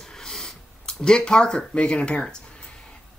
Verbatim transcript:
Dick Parker making an appearance.